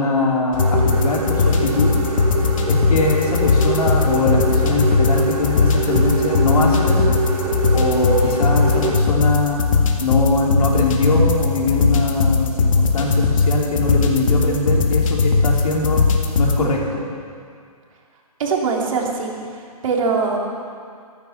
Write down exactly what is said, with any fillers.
a juzgar por su actitud es que esa persona o la persona en general que tiene esa tendencia no hace eso, o quizás esa persona no, no aprendió o vivió una circunstancia social que no le permitió aprender que eso que está haciendo no es correcto. Eso puede ser, sí, pero